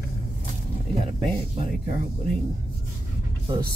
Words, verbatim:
They got a bag by their car, but ain't us.